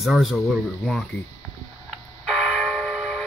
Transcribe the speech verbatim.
Ours are a little bit wonky.